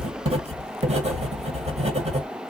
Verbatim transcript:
(no speech)